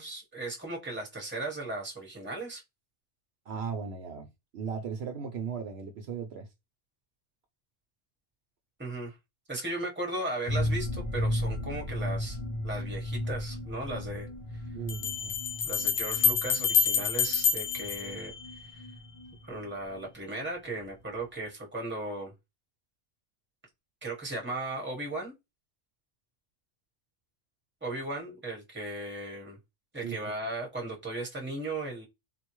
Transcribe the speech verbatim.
es como que las terceras de las originales. Ah, bueno, ya va. La tercera como que en orden, el episodio tres. Ujú. Es que yo me acuerdo haberlas visto, pero son como que las, las viejitas, ¿no? Las de, Sí, sí, sí. las de George Lucas originales, de que, bueno, la, la primera, que me acuerdo que fue cuando, creo que se llama Obi-Wan, Obi-Wan, el que, el Sí, que sí. va, cuando todavía está niño, el,